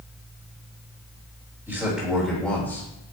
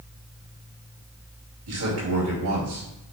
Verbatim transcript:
He said to work at once.